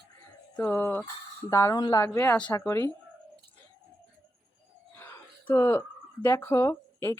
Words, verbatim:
তো দারুণ লাগবে আশা করি। তো দেখো